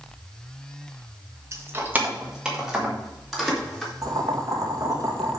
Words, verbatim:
(no speech)